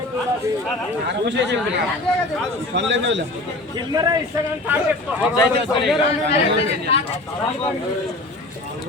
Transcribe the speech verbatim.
చిల్లర ఇస్తాను